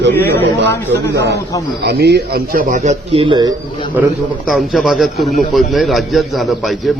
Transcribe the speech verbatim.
आम्ही आमच्या भागात केलंय, परंतु फक्त आमच्या भागात करू नको नाही, राज्यात झालं पाहिजे.